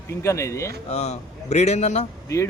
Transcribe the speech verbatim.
Pink అనేది breed ఏందన్నా? Breed